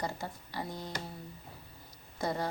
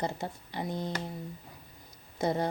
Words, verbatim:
करतात. आणि तर